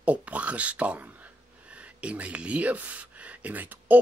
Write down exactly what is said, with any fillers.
opgestaan en hy leef en hy het op